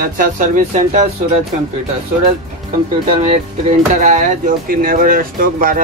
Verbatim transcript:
अच्छा service centre सूरज computer. सूरज computer में एक प्रिंटर आया है जो कि नेवर स्टॉक बारह